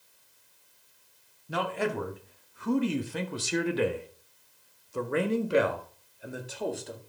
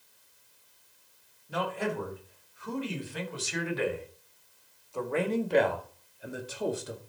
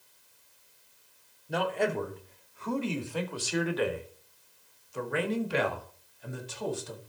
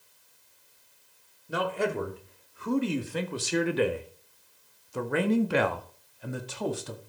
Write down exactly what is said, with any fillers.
Now, Edward, who do you think was here today? The ringing bell and the toast of